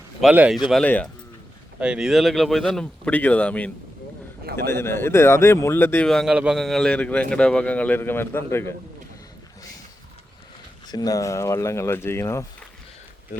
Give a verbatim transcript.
வலை இது வலையா இதழுக்குள்ள போய் தான் பிடிக்கிறதா மீன் சின்ன சின்ன இது அதே முல்லைத்தீவு அங்காள பக்கங்களில் இருக்கிற எங்கட பக்கங்களில் இருக்கிற மாதிரி தான் இருக்கு சின்ன வள்ளங்கள் வச்சுக்கணும்.